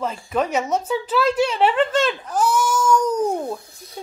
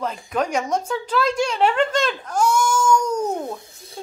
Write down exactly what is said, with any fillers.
My God, your lips are dried and everything. Oh!